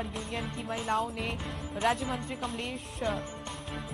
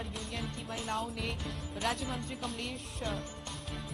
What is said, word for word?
union की महिलाओं ने राज्य मंत्री कमलेश